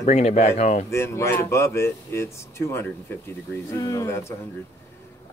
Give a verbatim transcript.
Bringing it back home. Then right yeah. above it, it's two hundred fifty degrees, even mm. though that's one hundred.